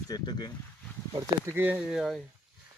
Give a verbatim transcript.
చెట్టుకి చెట్టుకి